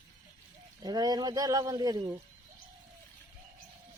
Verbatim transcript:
এবার এর মধ্যে লবণ দিয়ে দিব।